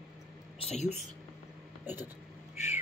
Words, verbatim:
Союз этот